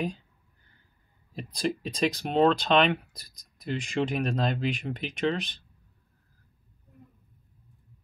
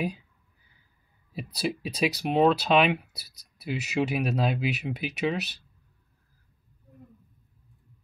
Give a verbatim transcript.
It, it takes more time to, to shoot in the night vision pictures.